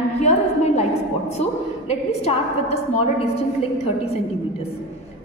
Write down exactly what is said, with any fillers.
and here is my light spot. So let me start with the smaller distance like thirty centimeters.